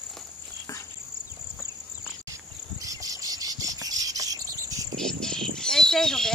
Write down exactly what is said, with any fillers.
এইটাই হবে।